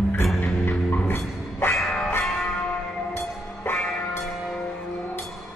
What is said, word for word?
(no speech)